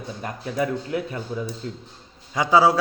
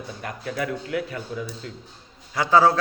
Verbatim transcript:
গাতকে গাড়ি উঠলে খেয়াল করে দিস তুই। হ্যাঁ তারও